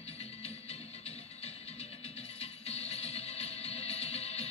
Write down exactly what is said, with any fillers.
(no speech)